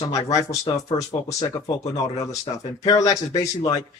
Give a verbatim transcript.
some like rifle stuff, first focal, second focal, and all that other stuff. And parallax is basically like